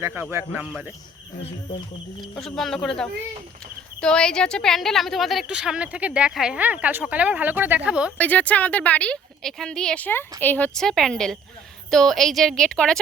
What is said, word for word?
দেখাবো এক নম্বরে। ওষুধ বন্ধ করে দাও। তো এই যে হচ্ছে প্যান্ডেল, আমি তোমাদের একটু সামনে থেকে দেখাই। হ্যাঁ, কাল সকালে আবার ভালো করে দেখাবো। এই যে হচ্ছে আমাদের বাড়ি, এখান দিয়ে এসে এই হচ্ছে প্যান্ডেল। তো এই যে গেট করা